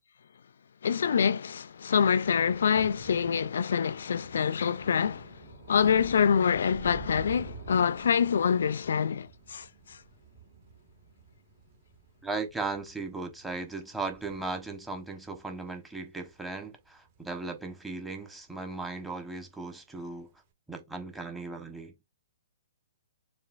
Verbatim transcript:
It's a mix. Some are terrified, seeing it as an existential threat. Others are more empathetic, uh, trying to understand it. I can see both sides. It's hard to imagine something so fundamentally different, developing feelings. My mind always goes to the uncanny valley.